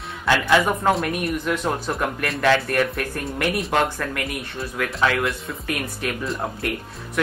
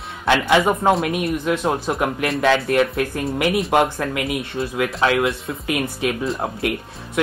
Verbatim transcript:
And as of now, many users also complain that they are facing many bugs and many issues with i O S fifteen stable update. So